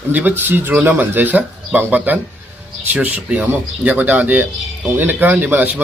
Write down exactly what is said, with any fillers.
Di ba sidro naman dahil sa bangpatan siyo shopping mo. Hindi ko dati kung ina ka di ba